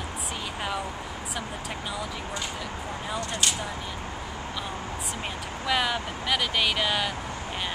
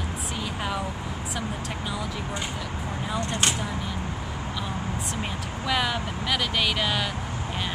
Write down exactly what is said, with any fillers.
and see how some of the technology work that Cornell has done in um, semantic web and metadata